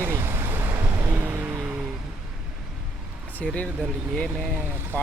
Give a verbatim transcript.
ಸಿರಿರ್ದಲ್ಲಿ ಏನೇ